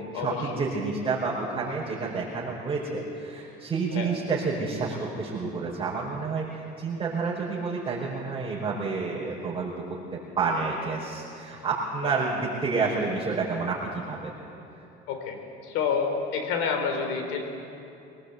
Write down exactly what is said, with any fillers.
সঠিক যে জিনিসটা বা ওখানে যেটা দেখানো হয়েছে, সেই হ্যাঁ। জিনিসটা সে বিশ্বাস করতে শুরু করেছে। আমার মনে হয় চিন্তাধারা যদি বলি তাইলে মনে হয় এভাবে প্রভাবিত করতে পারে I guess আপনার দিক থেকে আসলে বিষয়টা কেমন? আপনি কি ভাবেন? ওকে। সো এখানে আমরা যদি টেল